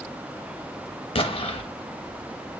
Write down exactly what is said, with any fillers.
(no speech)